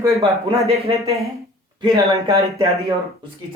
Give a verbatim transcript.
को एक बार पुनः देख लेते हैं, फिर अलंकार इत्यादि और उसकी